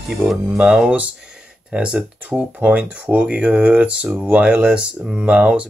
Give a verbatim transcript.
keyboard mouse. It has a two point four gigahertz wireless mouse.